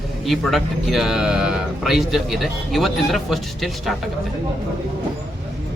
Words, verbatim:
ಈ product priced ಇದೆ. ಇವತ್ತಿಂದ ಫಸ್ಟ್ ಸ್ಟೇಜ್ ಸ್ಟಾರ್ಟ್ ಆಗುತ್ತೆ.